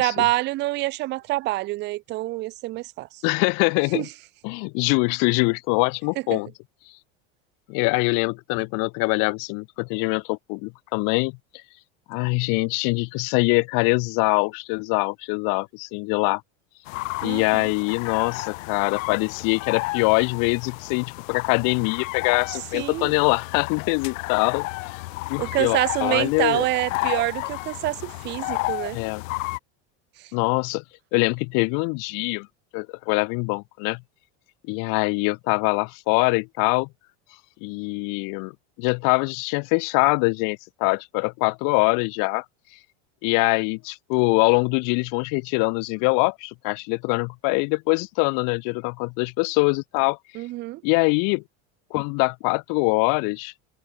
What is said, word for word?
Sim. trabalho não ia chamar trabalho, né, então ia ser mais fácil. Justo, justo, ótimo ponto. E aí eu lembro que também quando eu trabalhava, assim, muito com atendimento ao público também, ai, gente, tinha dia que eu saía, cara, exausto, exausto, exausto, assim, de lá. E aí, nossa, cara, parecia que era pior às vezes do que você ir, tipo, pra academia, pegar cinquenta Sim. toneladas e tal. O E ó, cansaço mental olha, é pior do que o cansaço físico, né? é, nossa, eu lembro que teve um dia, eu eu trabalhava em banco, né? E aí eu tava lá fora e tal, e já tava, já tinha fechado a agência, tá? Tipo, era quatro horas já. E aí, tipo, ao longo do dia eles vão retirando os envelopes do caixa eletrônico para ir depositando, né, o dinheiro na conta das pessoas e tal. Uhum. E aí, quando dá quatro horas,